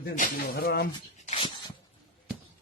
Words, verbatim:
один кілограм.